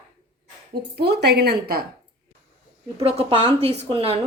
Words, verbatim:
ఉప్పు తగినంత. ఇప్పుడు ఒక పాన్ తీసుకున్నాను.